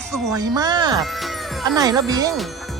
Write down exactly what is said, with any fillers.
สวยมากอันไหนละบิง